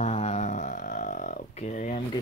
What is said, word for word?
Uh, okay, I'm getting